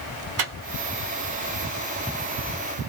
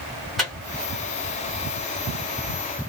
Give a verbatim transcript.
(no speech)